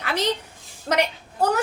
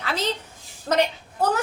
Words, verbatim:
আমি মানে